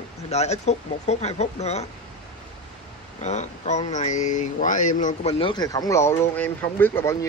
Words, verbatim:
đợi ít phút, một phút hai phút nữa. Đó, con này quá êm luôn, cái bình nước thì khổng lồ luôn, em không biết là bao nhiêu